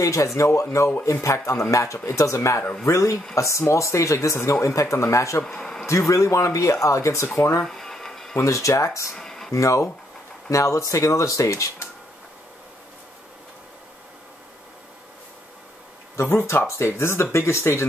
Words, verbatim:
stage has no no impact on the matchup. It doesn't matter. Really? A small stage like this has no impact on the matchup? Do you really want to be uh, against the corner when there's jacks? No. Now let's take another stage. The rooftop stage. This is the biggest stage in